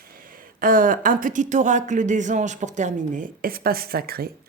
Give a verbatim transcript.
Heu, un petit oracle des anges pour terminer, espace sacré.